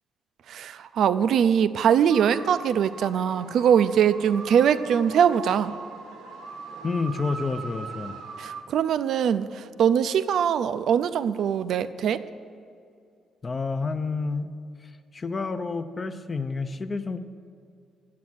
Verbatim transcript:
아, 우리 발리 여행 가기로 했잖아. 그거 이제 좀 계획 좀 세워보자. 음, 좋아, 좋아, 좋아, 좋아. 그러면은 너는 시간 어- 어느 정도 내, 돼? 나 한 휴가로 뺄 수 있는 게 십 일 정도